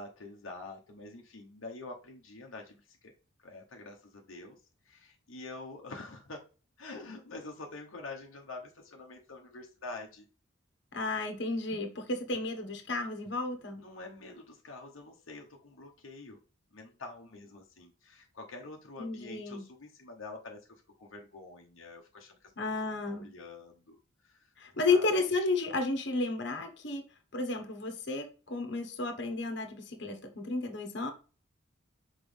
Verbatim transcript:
Exato, exato. Mas enfim, daí eu aprendi a andar de bicicleta, graças a Deus. E eu mas eu só tenho coragem de andar no estacionamento da universidade. Ah, entendi. Porque você tem medo dos carros em volta? Não é medo dos carros, eu não sei, eu tô com bloqueio mental mesmo, assim. Qualquer outro ambiente, eu Entendi. subo em cima dela, parece que eu fico com vergonha, eu fico achando que as pessoas vão ficar Ah. olhando, Mas é sabe. interessante a gente a gente lembrar que, por exemplo, você começou a aprender a andar de bicicleta com trinta e dois anos